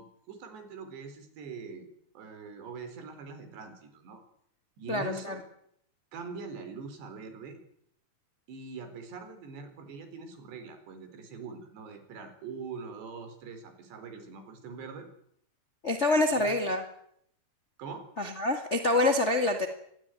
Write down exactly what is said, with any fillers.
justamente lo que es este, eh, obedecer las reglas de tránsito, ¿no? Y en Claro, eso claro. cambia la luz a verde y a pesar de tener, porque ella tiene su regla, pues, de tres segundos, ¿no? De esperar uno, dos, tres, a pesar de que el semáforo esté en verde. Está buena esa regla. ¿Cómo? Ajá, está buena esa regla. te-